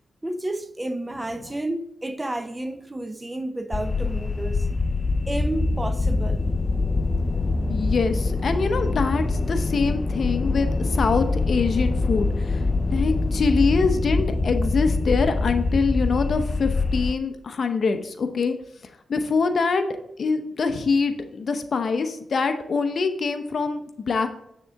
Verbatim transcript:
You just imagine Italian cuisine without tomatoes. Impossible. Yes, and you know that's the same thing with South Asian food. Like chilies didn't exist there until you know the fifteen hundreds, okay? Before that, i- the heat, the spice that only came from black